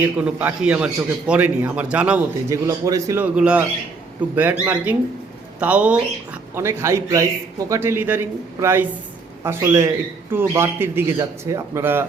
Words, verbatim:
কোনো পাখি আমার চোখে পড়েনি আমার জানা মতে, যেগুলো পড়েছিল ওগুলো একটু ব্যাড মার্কিং, তাও অনেক হাই প্রাইস। কোকাটেল ইদারিং প্রাইস আসলে একটু বাড়তির দিকে যাচ্ছে, আপনারা